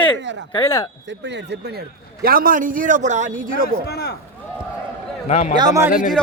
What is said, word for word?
கையில செட் பண்ணி செட் பண்ணி ஏமா நீ ஜீரோ போடா நீ ஜீரோ போ நான்